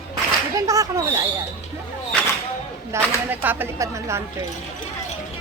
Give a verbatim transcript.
Maganda ka kamawala yan. Ang dami na nagpapalipad ng lantern.